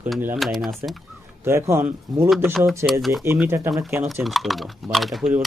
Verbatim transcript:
করে নিলাম, লাইন আছে। তো এখন মূল উদ্দেশ্য হচ্ছে যে এই মিটারটা আমরা কেন চেঞ্জ করব বা এটা পরিবর্তন